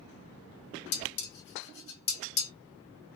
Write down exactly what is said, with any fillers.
(no speech)